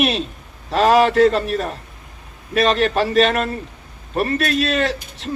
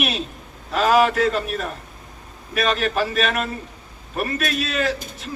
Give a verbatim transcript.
다 돼갑니다. 명하게 반대하는 범죄에